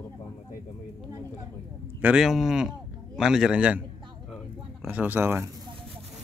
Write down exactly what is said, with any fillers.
Pero yung manager yan dyan? Nasa usawan.